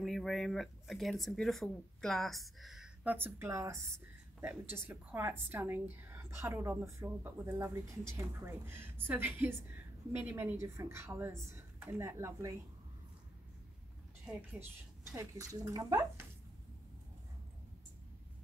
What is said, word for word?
room. Again, some beautiful glass, lots of glass that would just look quite stunning, puddled on the floor, but with a lovely contemporary. So there's many, many different colours in that lovely Turkish, Turkish lumber.